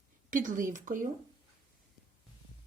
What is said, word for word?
підливкою.